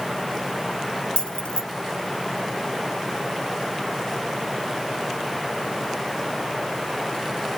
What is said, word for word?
(no speech)